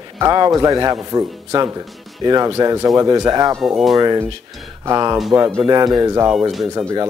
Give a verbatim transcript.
I always like to have a fruit, something. You know what I'm saying? So whether it's an apple, orange, um, but banana has always been something I like.